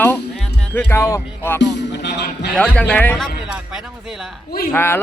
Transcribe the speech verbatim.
เอาคือเก่าออกเดี๋ยวจังไหนไปน้ำมันสิละ